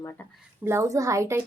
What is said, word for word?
అనమాట. Blouse height అయితే